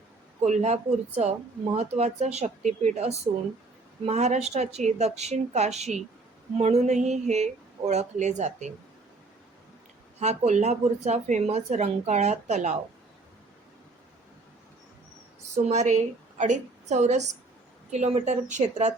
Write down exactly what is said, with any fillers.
कोल्हापूरचं महत्त्वाचं शक्तिपीठ असून महाराष्ट्राची दक्षिण काशी म्हणूनही हे ओळखले जाते. हा कोल्हापूरचा फेमस रंकाळा तलाव सुमारे अडीच चौरस किलोमीटर क्षेत्रात